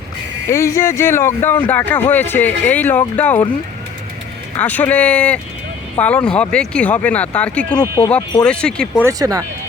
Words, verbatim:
এই যে যে লকডাউন ডাকা হয়েছে, এই লকডাউন আসলে পালন হবে কি হবে না, তার কি কোনো প্রভাব পড়েছে কি পড়েছে না